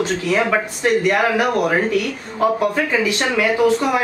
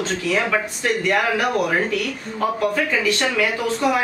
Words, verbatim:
चुकी है, but still they are under warranty और परफेक्ट कंडीशन में, तो उसको